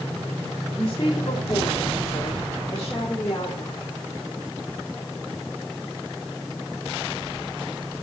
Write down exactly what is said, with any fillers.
We see the before, a shadowy outline.